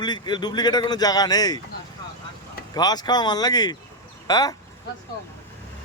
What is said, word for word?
ডুপ্লিকেটের কোনো জায়গা নেই। ঘাস খাওয়া মাল নাকি? হ্যাঁ